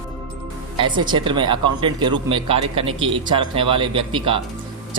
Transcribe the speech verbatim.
ऐसे क्षेत्र में अकाउंटेंट के रूप में कार्य करने की इच्छा रखने वाले व्यक्ति का